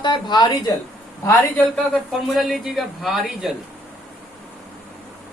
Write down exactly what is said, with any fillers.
है भारी जल। भारी जल का अगर फॉर्मूला लीजिएगा, भारी जल